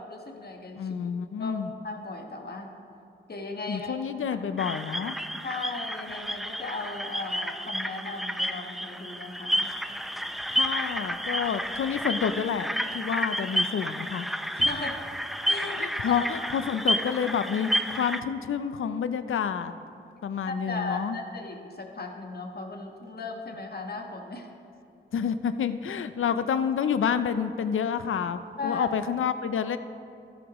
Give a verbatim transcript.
รู้สึกเหนื่อยกับอืชีวิตก็มทำบ่อยแต่ว่าเดี๋ยวยังไงอืมช่วงนี้เดินบ่อยๆเนาะใช่ยังไงมันก็จะเอาเอ่อคำแนะนำไปลองใช้ดูนะคะค่ะก็ช่วงนี้ฝนตกด้วยแหละที่ว่าจะมีสูงนะคะเพราะพอฝนตกก็เลยแบบมีความชุ่มๆของบรรยากาศประมาณน่านึงจะเนาะ น่าจะอีกสักพักหนึ่งเนาะเพราะมันเพิ่งเริ่มใช่ไหมคะหน้าฝนเนี่ยใช่เราก็ต้องต้องอยู่บ้านเป็นเป็นเยอะอะค่ะเพใช่ราะว่าออกไปข้างนอกไปเดินเล่น